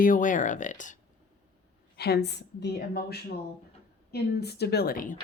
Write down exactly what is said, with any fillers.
be aware of it. Hence the emotional instability.